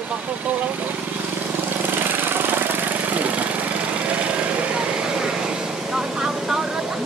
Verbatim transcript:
Bakal câu lâu nữa. Rồi sao to lên.